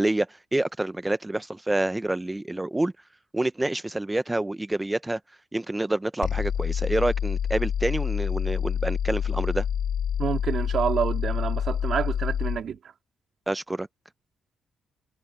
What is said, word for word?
إيه أكتر المجالات اللي بيحصل فيها هجرة للعقول، ونتناقش في سلبياتها وإيجابياتها، يمكن نقدر نطلع بحاجة كويسة. إيه رأيك نتقابل تاني ون... ون... ونبقى نتكلم في الأمر ده؟ ممكن ان شاء الله قدام. انا انبسطت معاك واستفدت منك جدا. أشكرك.